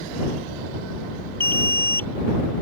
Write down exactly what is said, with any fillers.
(no speech)